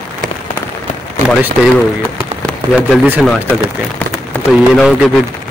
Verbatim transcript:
बारिश तेज़ हो गई है यार, जल्दी से नाश्ता देते हैं, तो ये ना हो कि फिर